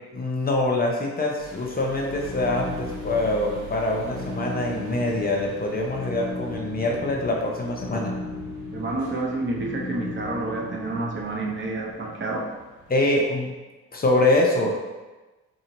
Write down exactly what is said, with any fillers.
No, las citas usualmente se dan pues, pa- para una semana y media. Le podríamos ayudar con el miércoles de la próxima semana. Hermano, eso no significa que mi carro lo voy a tener una semana y media parqueado. Eh, sobre eso.